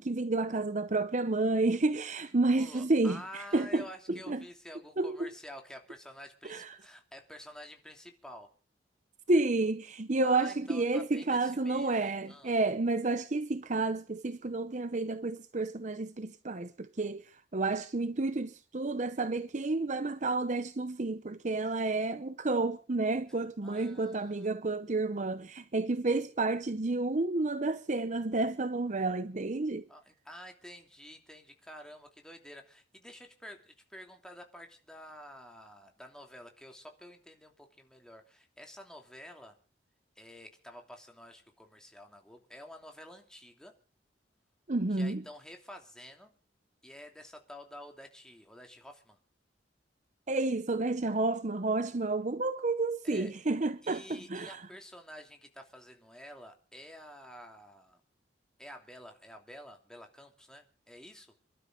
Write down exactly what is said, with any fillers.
que vendeu a casa da própria mãe, mas Oh, assim. ah, eu acho que eu vi isso em algum comercial, que é a personagem, princi- é a personagem principal. Sim, e eu Ah, acho que então tá esse bem nesse caso não mesmo. é, Ah, é, mas eu acho que esse caso específico não tem a ver ainda com esses personagens principais, porque eu acho que o intuito disso tudo é saber quem vai matar a Odete no fim, porque ela é o cão, né? Quanto mãe, quanto amiga, ah, quanto irmã, é que fez parte de uma das cenas dessa novela, entende? ah, ah, entendi, entendi. Caramba, que doideira. E deixa eu te, per- te perguntar da parte da, da novela, que eu só pra eu entender um pouquinho melhor. Essa novela é, que tava passando, eu acho que o comercial na Globo, é uma novela antiga que aí Uhum. estão refazendo e é dessa tal da Odete, Odete Hoffman. É isso, Odete Hoffman, Hoffman, alguma coisa É. assim. E, e a personagem que tá fazendo ela é a. É a Bela. É a Bela? Bela Campos, né? É isso?